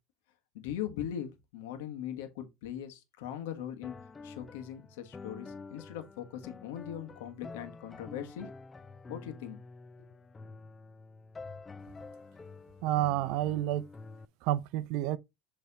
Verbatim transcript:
Do you believe modern media could play a stronger role in showcasing such stories instead of focusing only on conflict and controversy? What do you think? Uh, I like completely ag-